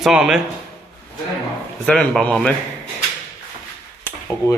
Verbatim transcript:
Co mamy? Zaręba mamy. Ogółem